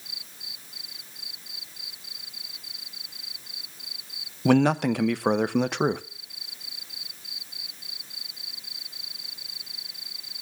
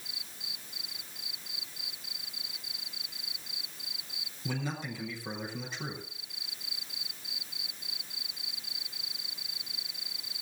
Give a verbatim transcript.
when nothing can be further from the truth.